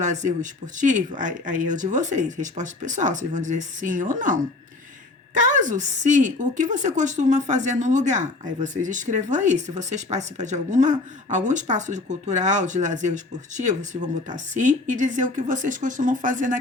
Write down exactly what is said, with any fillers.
fazer o esportivo? Aí, aí é o de vocês, resposta pessoal, vocês vão dizer sim ou não. Caso sim, o que você costuma fazer no lugar? Aí vocês escrevam aí. Se vocês participam de alguma, algum espaço cultural, de lazer esportivo, vocês vão botar sim e dizer o que vocês costumam fazer naquele